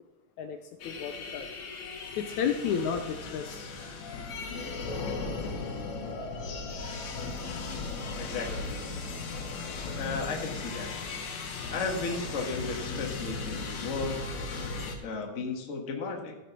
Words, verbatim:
and accepting what you have. It's healthy, not with stress. Exactly. Uh, I can see that. I have been struggling with stress lately. Work uh, being so demanding.